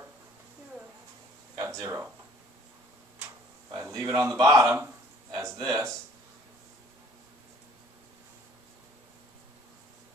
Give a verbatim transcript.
Zero. Got zero. If I leave it on the bottom as this,